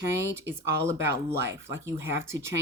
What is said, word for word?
Change is all about life. Like, you have to change.